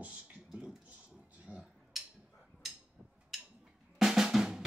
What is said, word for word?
Påskblues.